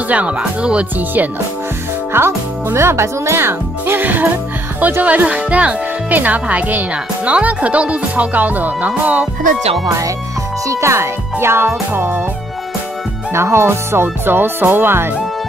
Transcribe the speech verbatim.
就这样了吧，这是我的极限了。好，我没办法摆出那样，我就摆出这样，可以拿牌，可以拿。然后它可动度是超高的，然后它的脚踝、膝盖、腰、头，然后手肘、手腕、